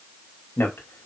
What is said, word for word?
Note: